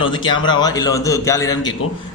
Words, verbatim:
வந்து கேமராவா இல்லை வந்து கேலரியான்னு கேட்கும்.